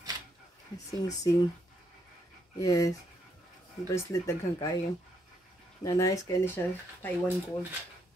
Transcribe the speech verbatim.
Sing-sing. Yes. Bracelet daghang kayo. Na nice kaya ni siya Taiwan gold.